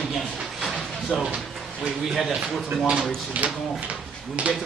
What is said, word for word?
again. So we, we had that fourth and one where he said, we're going, we get the